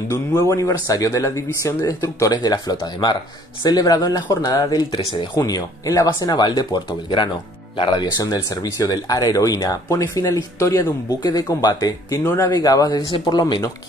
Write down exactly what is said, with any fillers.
de un nuevo aniversario de la División de Destructores de la Flota de Mar, celebrado en la jornada del trece de junio, en la base naval de Puerto Belgrano. La radiación del servicio del Ara Heroína pone fin a la historia de un buque de combate que no navegaba desde por lo menos